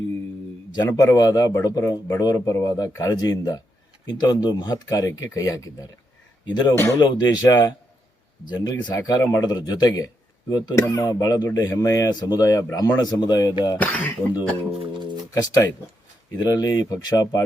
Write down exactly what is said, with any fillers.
ಜನಪರವಾದ ಬಡಪರ ಬಡವರ ಪರವಾದ ಕಾಳಜಿಯಿಂದ ಇಂಥ ಒಂದು ಮಹತ್ ಕಾರ್ಯಕ್ಕೆ ಕೈ ಹಾಕಿದ್ದಾರೆ. ಇದರ ಮೂಲ ಉದ್ದೇಶ ಜನರಿಗೆ ಸಹಕಾರ ಮಾಡೋದ್ರ ಜೊತೆಗೆ ಇವತ್ತು ನಮ್ಮ ಭಾಳ ದೊಡ್ಡ ಹೆಮ್ಮೆಯ ಸಮುದಾಯ ಬ್ರಾಹ್ಮಣ ಸಮುದಾಯದ ಒಂದು ಕಷ್ಟ ಇದು. ಇದರಲ್ಲಿ ಪಕ್ಷ